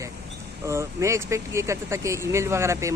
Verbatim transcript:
मैं एक्सपेक्ट ये करता था कि ईमेल वगैरह पे